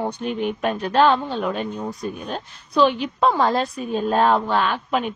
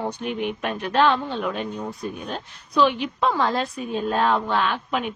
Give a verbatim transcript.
Mostly wait பண்ணுறது அவங்களோட new serial. So இப்போ மலர் சீரியலில் அவங்க ஆக்ட் பண்ணிட்டு